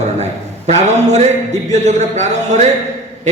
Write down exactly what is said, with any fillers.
ନାହିଁ। ପ୍ରାରମ୍ଭରେ ଦିବ୍ୟ ଯୋଗର ପ୍ରାରମ୍ଭରେ